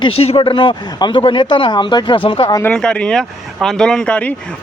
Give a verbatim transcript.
किसी को डरनो हम तो कोई नेता ना, हम तो एक आंदोलनकारी हैं आंदोलनकारी